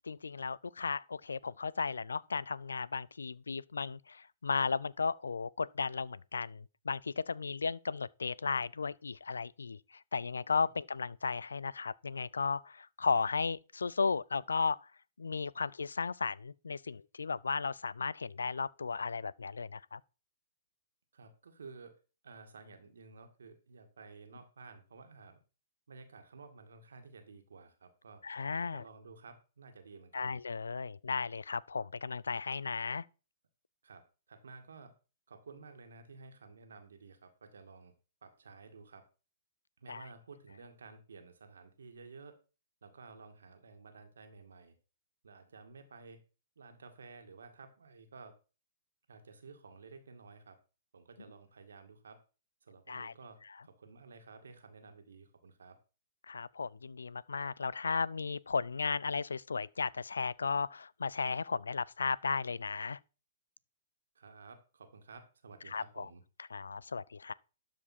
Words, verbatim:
จริง ๆ แล้วลูกค้า โอเค ผมเข้าใจแหละเนาะ การทำงานบางทีบรีฟมันมาแล้วมันก็ โอ้โฮ กดดันเราเหมือนกัน บางทีก็จะมีเรื่องกำหนด deadline ด้วยอีก อะไรอีก แต่ยังไงก็เป็นกำลังใจให้นะครับ ยังไงก็ขอให้สู้ ๆ แล้วก็มีความคิดสร้างสรรค์ในสิ่งที่แบบว่าเราสามารถเห็นได้รอบตัว อะไรแบบเนี้ยเลยนะครับ ครับ ก็คือ อ่า สาเหตุหนึ่งเนาะ คืออย่าไปนอกบ้าน เพราะว่า อ่า บรรยากาศข้างนอกมันค่อนข้างที่จะดีกว่าครับ ก็อจะลา องดูครับ น่าจะดีเหมือนไกดั้น เลย ได้เลยครับผม เป็นกำลังใจให้นะ ครับ ถัดมาก็ขอบคุณมากเลยนะที่ให้คำแนะนำดี ๆ ครับ ก็จะลองปรับใช้ดูครับ แมได้้ว่าพูดถึงเรครัืบ ่องการเปลี่ยนสถานที่เยอะ ๆ แล้วก็ลองหาแรงบันดาลใจใหม่ ๆ เราอาจจะไม่ไปร้านกาแฟ หรือว่าถ้าไปก็อาจจะซื้อของเล็ก ๆ น้อย ๆ ครับ ผมก็จะลองพยายามดูครับ สำหรับวไดั้นนี้กเล็ยครับ ขอบคุณมากเลยครับ ที่ให้คำแนะนำดี ๆ ขอบคุณครับ ครับผม ยินดีมาก ๆ แล้วถ้ามีผลงานอะไรสวย ๆ อยากจะแชร์ ก็มาแชร์ให้ผมได้รับทราบได้เลยนะ ครับ ขอบคุณครับ สวัสดีครครัับผม บผม ครับ สวัสดีครับ